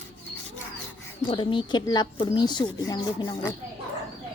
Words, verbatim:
บ่ได้มีเคล็ดลับบ่ได้มีสูตรอีหยังเด้อพี่น้องเด้อ